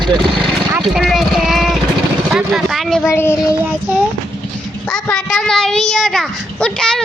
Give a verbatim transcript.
આ તમે કે પાપા પાણી ભરી લઈ જાય છે પાપા તમારો વિડિયો ઉતારો